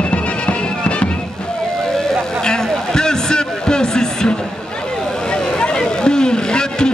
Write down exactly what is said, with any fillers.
En deuxième position, nous retrouvons